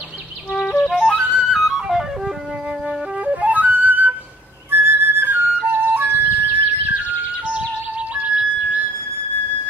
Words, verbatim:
(no speech)